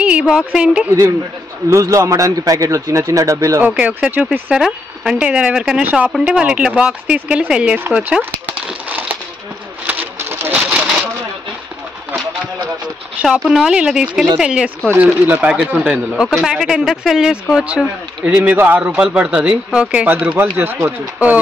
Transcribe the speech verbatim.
ఈ బాక్స్ ఏంటి? ఇది లూజ్ లో అమ్మడానికి ప్యాకెట్ లో చిన్న చిన్న డబ్బీలో. ఓకే, ఒకసారి చూపిస్తారా? అంటే ఏదైనా ఎవరికైనా షాప్ ఉంటే వాళ్ళు ఇట్లా బాక్స్ తీసుకెళ్లి సెల్ చేసుకోవచ్చా? షాప్ ఉన్న వాళ్ళు ఇలా తీసుకెళ్లి సెల్ చేసుకోవచ్చు. ఇలా ప్యాకెట్స్ ఉంటాయి ఇందులో. ఒక ప్యాకెట్ ఎంతకు సెల్ చేసుకోవచ్చు? ఇది మీకు ఆరు రూపాయలు పడుతుంది. ఓకే, పది రూపాయలు చేసుకోవచ్చు.